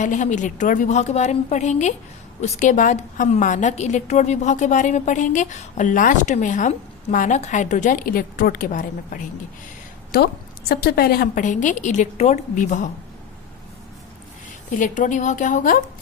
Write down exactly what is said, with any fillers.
पहले हम इलेक्ट्रोड विभव के बारे में पढ़ेंगे, उसके बाद हम मानक इलेक्ट्रोड विभव के बारे में पढ़ेंगे और लास्ट में हम मानक हाइड्रोजन इलेक्ट्रोड के बारे में पढ़ेंगे। तो सबसे पहले हम पढ़ेंगे इलेक्ट्रोड विभव। इलेक्ट्रोड विभव क्या होगा?